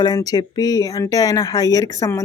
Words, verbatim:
అని చెప్పి అంటే ఆయన హయ్యర్ కి సంబంధించి